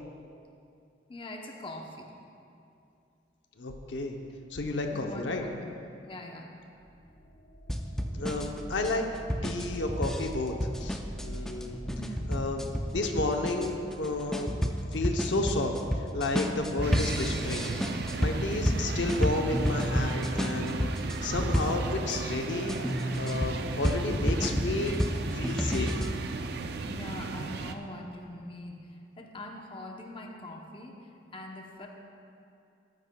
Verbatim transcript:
Yeah, it's a coffee. Okay, so you like coffee, What about you? right? Yeah, yeah. Um, I like tea or coffee both. Mm, uh, this morning uh, feels so soft, like the world is whispering. My tea is still warm in my hand, and somehow it's ready. Uh, already makes me feel safe. Yeah, I know what you mean. That I'm holding my coffee and the